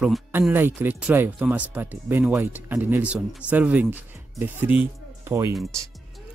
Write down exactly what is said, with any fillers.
from unlikely trio Thomas Partey, Ben White and Nelson, solving the three point